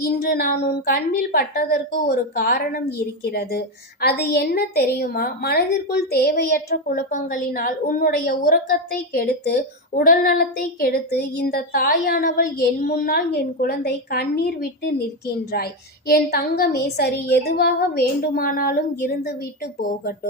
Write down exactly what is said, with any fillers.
இன்று நான் உன் கண்ணில் பட்டதற்கு ஒரு காரணம் இருக்கிறது. அது என்ன தெரியுமா? மனதிற்குள் தேவையற்ற குழப்பங்களினால் உன்னுடைய உறக்கத்தை கெடுத்து உடல் நலத்தை கெடுத்து இந்த தாயானவள் என் முன்னால் என் குழந்தை கண்ணீர் விட்டு நிற்கின்றாய். என் தங்கமே, சரி, எதுவாக வேண்டுமானாலும் இருந்துவிட்டு போகட்டும்.